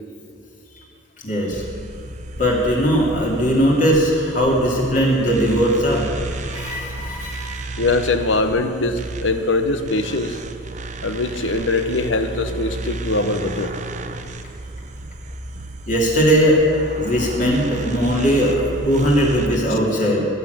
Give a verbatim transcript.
Yes. But you know, uh, do you notice how disciplined the devotees are? Yes, environment is, encourages patience, uh, which indirectly helps us to stick to our budget. Yesterday we spent only two hundred rupees outside